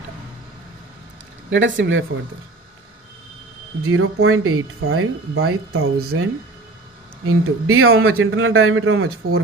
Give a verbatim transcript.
Let us simplify further. zero point eight five by one thousand into d how much? Internal diameter how much? four